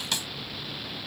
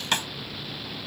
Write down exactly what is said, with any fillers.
(no speech)